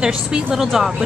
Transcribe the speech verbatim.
They're sweet little dog.